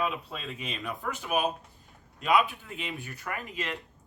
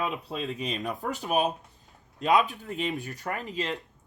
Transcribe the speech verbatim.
how to play the game. Now, first of all, the object of the game is you're trying to get